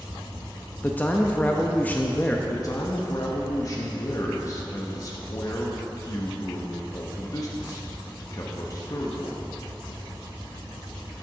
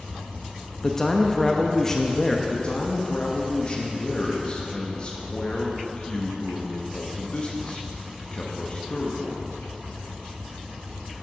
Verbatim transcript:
The time of revolution there. The time of revolution there is in the square cube rule of the distance, Kepler's third law.